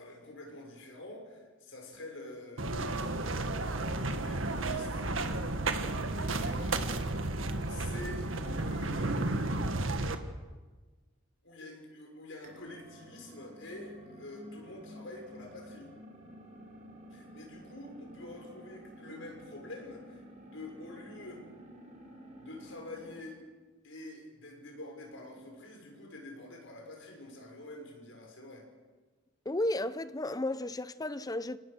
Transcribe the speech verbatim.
Complètement différent, ça serait le... C'est où il y a, une, où il y a un collectivisme et euh, tout le monde travaille pour la patrie. Mais du coup, on peut retrouver le même problème de, au lieu de travailler et d'être débordé par l'entreprise, du coup, tu es débordé par la patrie. Donc ça arrive au même, tu me diras, c'est vrai. Oui, en fait, moi, moi je ne cherche pas de changer